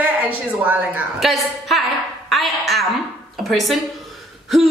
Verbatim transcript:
and she's wilding out. Guys, hi, I am a person who